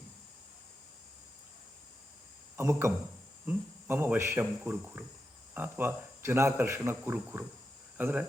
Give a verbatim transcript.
ಅಮುಕಂ ಮಮ ವಶ್ಯಂ ಕುರು ಕುರು ಅಥವಾ ಜನಾಕರ್ಷಣ ಕುರು ಕುರು ಅಂದರೆ